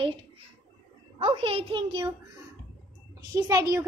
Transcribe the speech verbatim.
Okay, thank you. She said you could